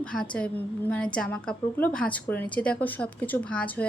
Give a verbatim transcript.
ভাঁজ মানে জামা কাপড়গুলো ভাঁজ করে নিচ্ছি। দেখো সব কিছু ভাঁজ হয়ে